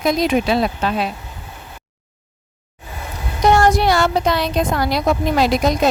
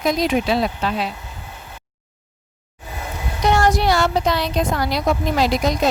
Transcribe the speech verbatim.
कली रिटर्न लगता है। तो नाज़रीन आप बताएं कि सानिया को अपनी मेडिकल